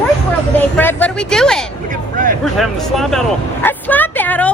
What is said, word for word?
Fred's World today. Fred, what are we doing? Look at Fred. We're having a slime battle. A slime battle?